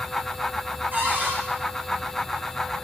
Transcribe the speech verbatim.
(no speech)